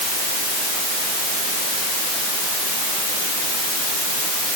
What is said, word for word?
(no speech)